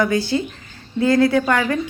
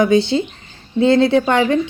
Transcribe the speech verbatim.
বেশি দিয়ে নিতে পারবেন।